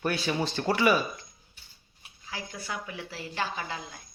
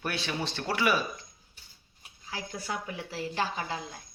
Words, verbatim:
पैसे मोजते कुठलं हाय तर सापडलं तर डाका डाललाय